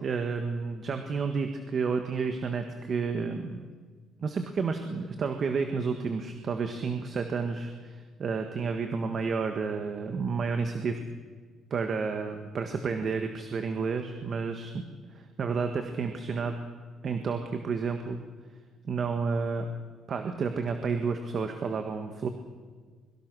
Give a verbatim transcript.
Um, já me tinham dito que eu tinha visto na net que, não sei porquê, mas estava com a ideia que nos últimos talvez cinco, sete anos uh, tinha havido uma maior, uh, maior incentivo para, para se aprender e perceber inglês, mas na verdade até fiquei impressionado. Em Tóquio, por exemplo, não, uh, pá, devo ter apanhado para aí duas pessoas que falavam